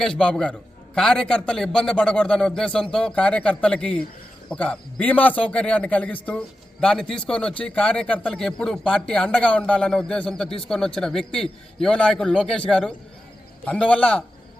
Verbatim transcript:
లోకేష్ బాబు గారు కార్యకర్తలు ఇబ్బంది పడకూడదనే ఉద్దేశంతో కార్యకర్తలకి ఒక బీమా సౌకర్యాన్ని కలిగిస్తూ దాన్ని తీసుకొని వచ్చి కార్యకర్తలకు ఎప్పుడు పార్టీ అండగా ఉండాలనే ఉద్దేశంతో తీసుకొని వచ్చిన వ్యక్తి యువ నాయకుడు లోకేష్ గారు. అందువల్ల